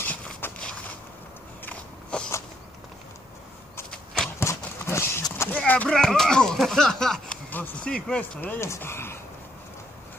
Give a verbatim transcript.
Ah, bravo! Sì, questo, vedi?